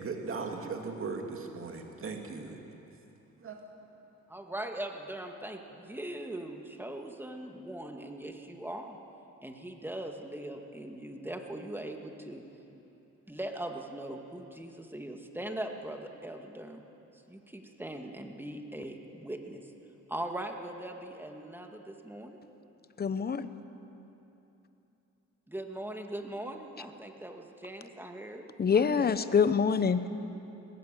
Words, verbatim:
Good knowledge of the word this morning. Thank you. All right, Elder Durham, thank you. Chosen one, and yes, you are. And he does live in you. Therefore, you are able to let others know who Jesus is. Stand up, Brother Elder Durham. You keep standing and be a witness. All right, will there be another this morning? Good morning. Good morning, good morning. I think that was Janice I heard. Yes, good morning.